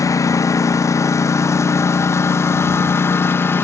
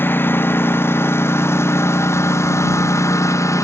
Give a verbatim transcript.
(no speech)